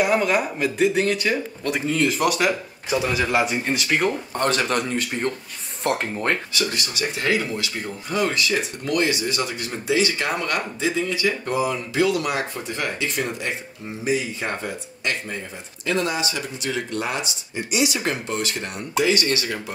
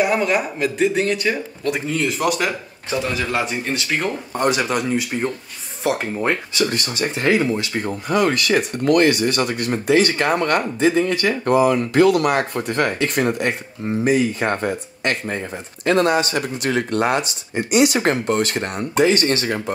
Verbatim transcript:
Camera met dit dingetje, wat ik nu dus vast heb. Ik zal het trouwens even laten zien in de spiegel. Mijn ouders hebben trouwens een nieuwe spiegel. Fucking mooi. Zo, dit is trouwens echt een hele mooie spiegel. Holy shit. Het mooie is dus dat ik dus met deze camera, dit dingetje, gewoon beelden maak voor tv. Ik vind het echt mega vet. Echt mega vet. En daarnaast heb ik natuurlijk laatst een Instagram post gedaan. Deze Instagram post.